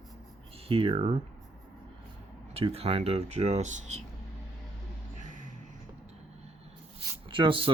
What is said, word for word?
here to kind of just just